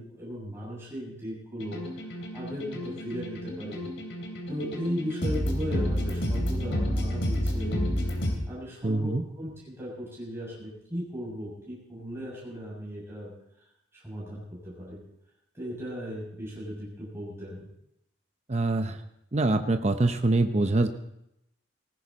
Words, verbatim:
এবং মানসিক দিকগুলো আগের মতো ফিরে পেতে পারি। তো এই বিষয়গুলোই আমাকে সর্বদা বাধা দিচ্ছে এবং আমি সর্বক্ষণ চিন্তা করছি যে আসলে কি করব? কি করলে আসলে আমি এটার সমাধান করতে পারি? তো এটা এই বিষয়ে যদি একটু বলতেন। আহ না, আপনার কথা শুনেই বোঝা